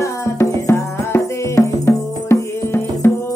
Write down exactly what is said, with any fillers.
(no speech)